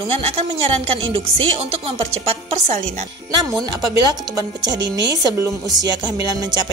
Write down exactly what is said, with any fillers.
kandungan akan menyarankan induksi untuk mempercepat persalinan. Namun, apabila ketuban pecah dini sebelum usia kehamilan mencapai